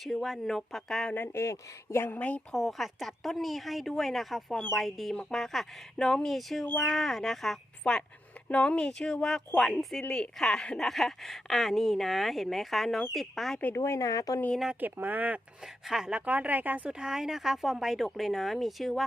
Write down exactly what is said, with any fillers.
ชื่อว่านพเก้านั่นเองยังไม่พอค่ะจัดต้นนี้ให้ด้วยนะคะฟอร์มใบดีมากๆค่ะน้องมีชื่อว่านะคะฝันน้องมีชื่อว่าขวัญสิริค่ะนะคะอ่านี่นะเห็นไหมคะน้องติดป้ายไปด้วยนะต้นนี้น่าเก็บมากค่ะแล้วก็รายการสุดท้ายนะคะฟอร์มใบดกเลยนะมีชื่อว่า